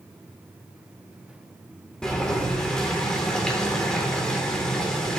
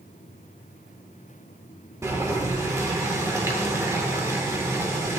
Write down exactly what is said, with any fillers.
(no speech)